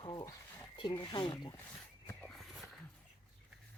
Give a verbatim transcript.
เขาทิ้งไว้ให้จ้ะ